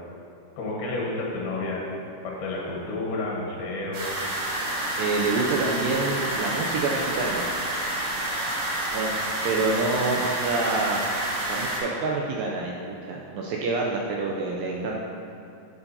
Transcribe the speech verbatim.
¿Cómo qué le gusta a tu novia? Parte de la cultura, museo. Eh, le gusta también la música mexicana. Bueno, pero no la, la música actual mexicana, ¿eh? No sé qué banda, pero que le encanta.